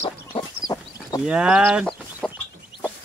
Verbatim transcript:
Yan.